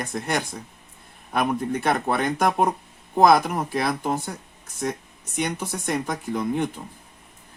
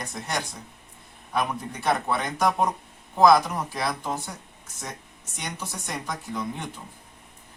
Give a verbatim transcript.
se ejerce. Al multiplicar cuarenta por cuatro nos queda entonces ciento sesenta kilonewton.